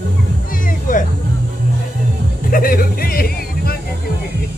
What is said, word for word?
Cinque. Yuk, yuk, yuk.